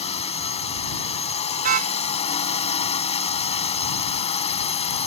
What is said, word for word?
(no speech)